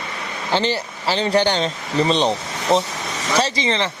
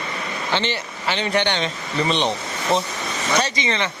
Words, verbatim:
อันนี้อันนี้มันใช้ได้ไหมหรือมันหลอกโอ้ใช้จริงเลยนะ